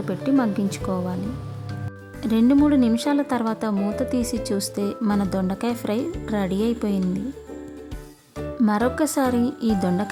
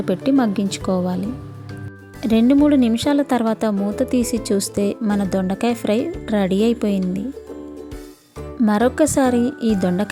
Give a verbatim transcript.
పెట్టి మగ్గించుకోవాలి. రెండు మూడు నిమిషాల తర్వాత మూత తీసి చూస్తే మన దొండకాయ ఫ్రై రెడీ అయిపోయింది. మరొకసారి ఈ దొండకాయ